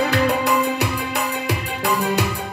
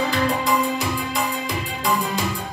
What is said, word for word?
(no speech)